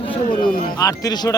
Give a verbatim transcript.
আটত্রিশশো